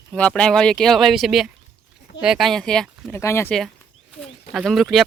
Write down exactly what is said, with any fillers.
તો આપણે વાળી કેળ વાવી છે બે, એક અહીંયા છે એક અહીંયા છે. આ જમરૂખડી